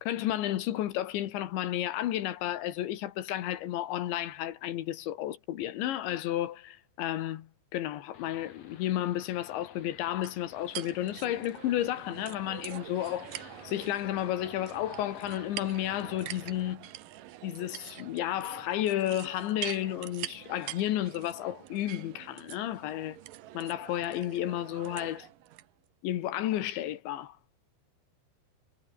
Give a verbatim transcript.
Könnte man in Zukunft auf jeden Fall noch mal näher angehen, aber also ich habe bislang halt immer online halt einiges so ausprobiert, ne? Also ähm, genau, habe mal hier mal ein bisschen was ausprobiert, da ein bisschen was ausprobiert und das ist halt eine coole Sache, ne? Wenn man eben so auch sich langsam aber sicher was aufbauen kann und immer mehr so diesen dieses ja freie Handeln und Agieren und sowas auch üben kann, ne? Weil man davor ja irgendwie immer so halt irgendwo angestellt war.